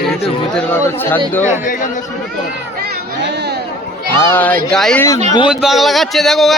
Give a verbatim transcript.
Guys ভূত বাংলা খাচ্ছে দেখো।